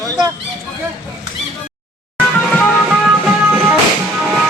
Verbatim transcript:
Okay.